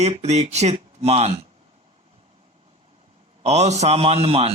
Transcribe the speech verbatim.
प्रेक्षित मान, असामान्य मान